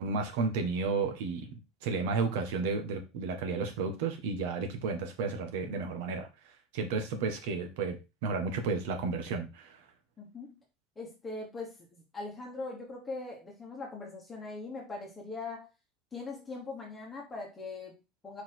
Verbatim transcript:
más contenido y se le dé más educación de, de, de la calidad de los productos y ya el equipo de ventas puede cerrar de, de mejor manera. Siento esto pues que puede mejorar mucho pues la conversión. Uh-huh. Este, pues Alejandro, yo creo que dejemos la conversación ahí. Me parecería, ¿tienes tiempo mañana para que ponga